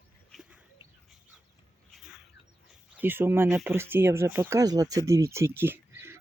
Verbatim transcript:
Ті, що в мене прості, я вже показувала. Це дивіться, які